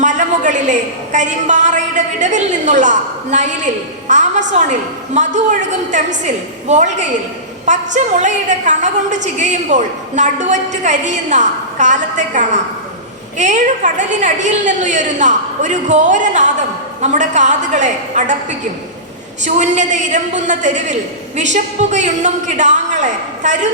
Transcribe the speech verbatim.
മലമുകളിലെ കരിമ്പാറയുടെ വിടവിൽ നിന്നുള്ള നൈലിൽ, ആമസോണിൽ, മധു ഒഴുകും തെംസിൽ, വോൾഗയിൽ പച്ചമുളയുടെ കണകൊണ്ട് ചികയുമ്പോൾ നടുവറ്റ് കരിയുന്ന കാലത്തെ കാണാം. ഏഴു കടലിനടിയിൽ നിന്നുയരുന്ന ഒരു ഘോരനാദം നമ്മുടെ കാതുകളെ അടപ്പിക്കും. ശൂന്യത ഇരമ്പുന്ന തെരുവിൽ വിശപ്പുകയുണ്ണും കിടാങ്ങളെ തരു